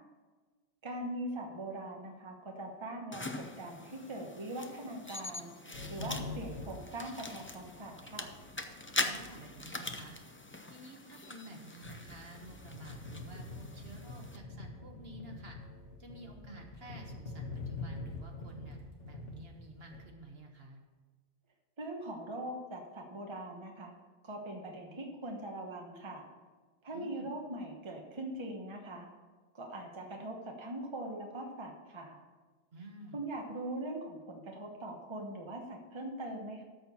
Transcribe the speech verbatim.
การมีสัตว์โบราณนะคะก็จะสร้างแรงกดดันให้เกิดวิวัฒนาการหรือว่าเปลี่ยนโครงสร้างประสาทของสัตว์ค่ะทีนี้ถ้าเป็นแบบนี้นะคะโรคระบาดหรือว่าพวกเชื้อโรคจากสัตว์พวกนี้นะคะจะมีโอกาสแพร่สู่สัตว์ปัจจุบันหรือว่าคนเนี่ยแบบนี้มีมากขึ้นไหมอะคะเรื่องของโรคจากสัตว์โบราณนะคะก็เป็นประเด็นที่ควรจะระวังค่ะถ้าอืมีมโรคใหม่เกิดขึ้นจริงนะคะก็อาจจะกระทบกับทั้งคนแล้วก็สัตว์ค่ะอืม คุณอยากรู้เรื่องของผลกระทบต่อคนหรือว่าสัตว์เพิ่มเติมไหมคะ